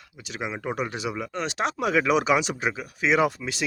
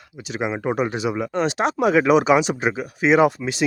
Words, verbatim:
வச்சுருக்காங்க total ரிசர்வில். Stock மார்க்கெட்டில் ஒரு கான்செப்ட் இருக்குது, ஃபியர் ஆஃப் மிஸ்ஸிங்